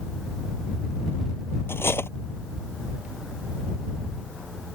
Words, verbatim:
(no speech)